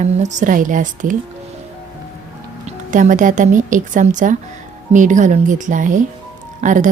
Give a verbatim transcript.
च राहिल्या असतील. त्यामध्ये आता मी एक चमचा मीठ घालून घेतला आहे. अर्धा